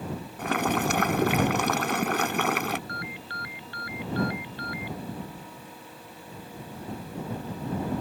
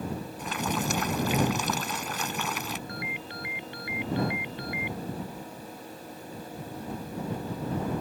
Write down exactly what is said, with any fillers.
(no speech)